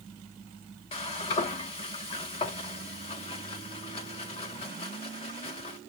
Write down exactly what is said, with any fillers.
(no speech)